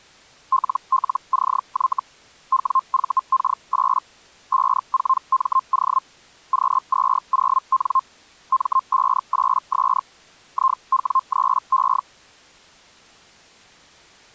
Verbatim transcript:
(no speech)